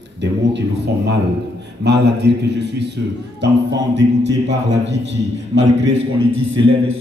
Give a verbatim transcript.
Des mots qui nous font mal. Mal à dire que je suis ce enfant dégoûté par la vie qui, malgré ce qu'on lui dit, s'élève et